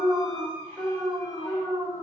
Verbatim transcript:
(no speech)